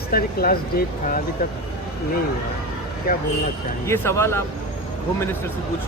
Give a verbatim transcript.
तारीख last date था, अभी तक नहीं हुआ, क्या बोलना चाहिए? ये सवाल आप होम मिनिस्टर से पूछ